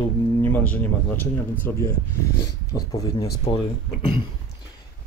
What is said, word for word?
Niemalże nie ma znaczenia, więc robię odpowiednio spory